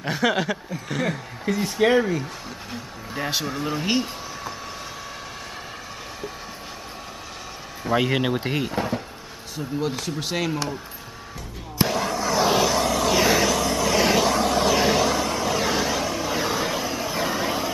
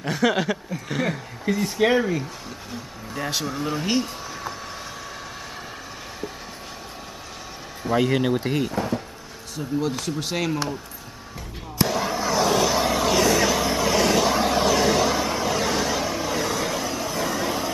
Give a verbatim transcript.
Because you scared me. Dash it with a little heat. Why are you hitting it with the heat? So it can go to Super Saiyan mode.